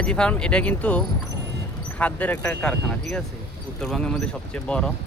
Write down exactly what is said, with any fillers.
জি farm এটা কিন্তু খাদ্যের একটা কারখানা, ঠিক আছে, উত্তরবঙ্গের মধ্যে সবচেয়ে বড়।